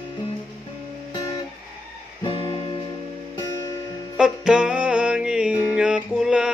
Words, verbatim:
Tanging akulah